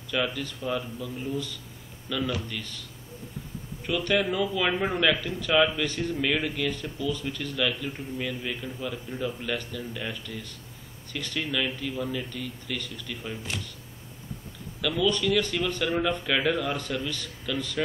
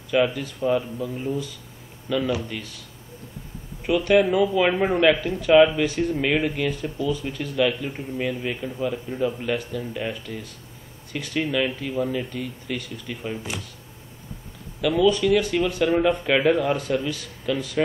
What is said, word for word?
charges for bungalows, none of these. चौथा है, no appointment on acting charge basis made against a post which is likely to remain vacant for a period of less than dash days, sixty, ninety, one eighty, three sixty-five days. The most senior civil servant of cadre or service concerned